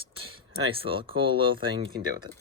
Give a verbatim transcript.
Nice little, cool little thing you can do with it.